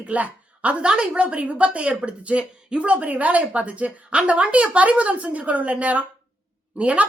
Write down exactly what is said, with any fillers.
இருக்குல்ல, அதுதானே இவ்வளவு பெரிய விபத்தை ஏற்படுத்துச்சு, இவ்வளவு பெரிய வேலையை பார்த்துச்சு. அந்த வண்டியை பறிமுதல் செஞ்சிருக்கணும்ல நேரம். நீ என்ன